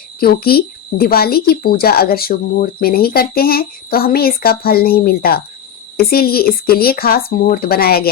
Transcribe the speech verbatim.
क्योंकि दिवाली की पूजा अगर शुभ मुहूर्त में नहीं करते हैं तो हमें इसका फल नहीं मिलता। इसीलिए इसके लिए खास मुहूर्त बनाया गया।